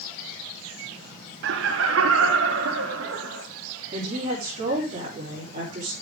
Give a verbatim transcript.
And he had strolled that way after